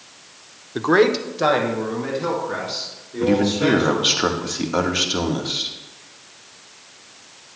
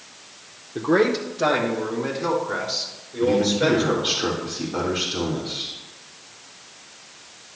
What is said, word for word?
The great dining room at Hillcrest, the but old even Spencer. Here I was struck with the utter stillness.